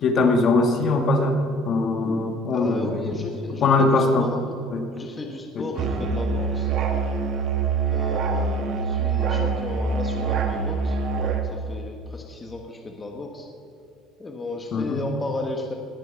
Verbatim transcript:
qui est amusant aussi en, passe- en- Euh, oui, en- je fais, je pendant fais les du passe-temps. sport. Oui, Je fais du oui. sport, je fais de la boxe. Euh, je suis champion national de boxe. Ça fait presque six ans que je fais de la boxe. Et bon, je fais en Mhm. parallèle, je fais